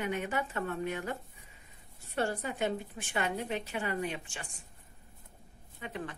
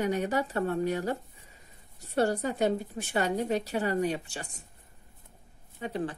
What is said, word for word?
Ne kadar tamamlayalım. Sonra zaten bitmiş halini ve kenarını yapacağız. Hadi bak.